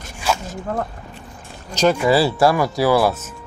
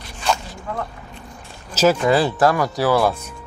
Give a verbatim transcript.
Čekaj, ej, tamo ti ulazi.